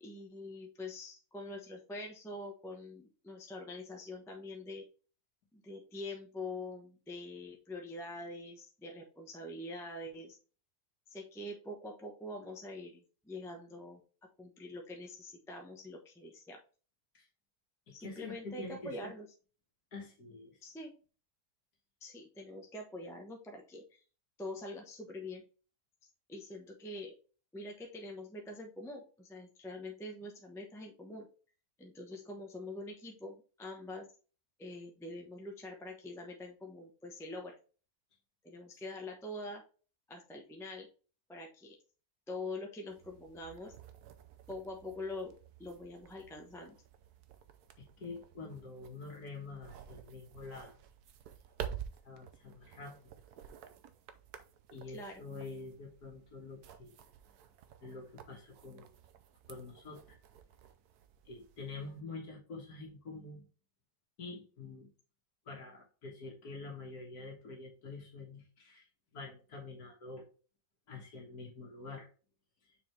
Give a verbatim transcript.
y pues con nuestro esfuerzo, con nuestra organización también de, de tiempo, de prioridades, de responsabilidades, sé que poco a poco vamos a ir llegando a cumplir lo que necesitamos y lo que deseamos. Y simplemente hay que apoyarnos. Así es. Sí, sí, tenemos que apoyarnos para que todo salga súper bien. Y siento que, mira que tenemos metas en común, o sea, realmente es nuestras metas en común. Entonces, como somos un equipo, ambas eh, debemos luchar para que esa meta en común pues se logre. Tenemos que darla toda hasta el final para que todo lo que nos propongamos poco a poco lo, lo vayamos alcanzando. Es que cuando uno rema hacia el mismo lado, avanza más rápido. Y claro, eso es de pronto lo que, lo que pasa con, con nosotras. Eh, tenemos muchas cosas en común y mm, para decir que la mayoría de proyectos y sueños van encaminados hacia el mismo lugar.